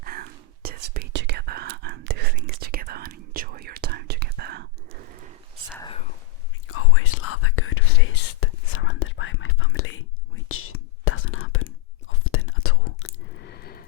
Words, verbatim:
and just be together and do things together and enjoy your time together. So always love a good feast surrounded by my family, which doesn't happen often at all.